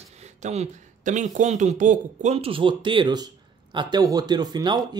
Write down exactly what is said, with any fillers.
Então, também conta um pouco quantos roteiros até o roteiro final